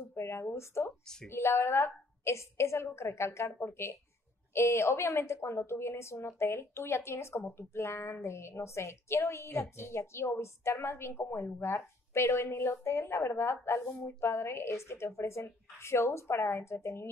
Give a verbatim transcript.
súper a gusto. Sí. Y la verdad es, es algo que recalcar porque eh, obviamente cuando tú vienes a un hotel, tú ya tienes como tu plan de, no sé, quiero ir uh-huh. aquí y aquí o visitar más bien como el lugar. Pero en el hotel, la verdad, algo muy padre es que te ofrecen shows para entretenimiento.